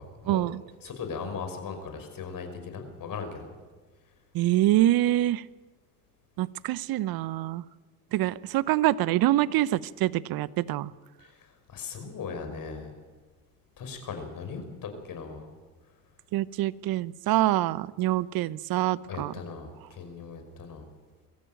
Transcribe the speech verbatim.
うもん。う外であんま遊ばんから必要ない的な、わからんけど。ええー、懐かしいな。てか、そう考えたらいろんな検査ちっちゃい時はやってたわ。あ、そうやね。確かに何やったっけな。胸中検査、尿検査とか。あ、やったな。検尿やったな。